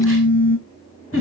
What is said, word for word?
(no speech)